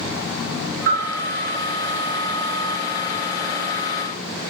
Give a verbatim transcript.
(no speech)